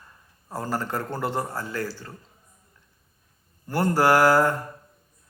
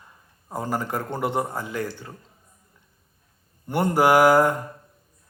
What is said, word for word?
ಅವ್ರು ನನಗೆ ಕರ್ಕೊಂಡು ಹೋದವ್ರು ಅಲ್ಲೇ ಇದ್ದರು. ಮುಂದೆ